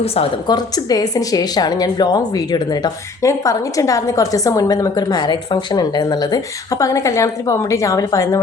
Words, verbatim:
സ്വാഗതം. കുറച്ച് ദിവസത്തിന് ശേഷമാണ് ഞാൻ വ്ലോഗ് വീഡിയോ ഇടുന്നത് കേട്ടോ. ഞാൻ പറഞ്ഞിട്ടുണ്ടായിരുന്നു കുറച്ച് ദിവസം മുൻപേ നമുക്കൊരു മാരേജ് ഫംഗ്ഷൻ ഉണ്ട് എന്നുള്ളത്. അപ്പോൾ അങ്ങനെ കല്യാണത്തിന് പോകാൻ വേണ്ടി രാവിലെ പതിനൊന്ന്